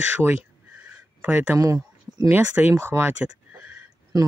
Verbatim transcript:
большой, поэтому места им хватит. Ну,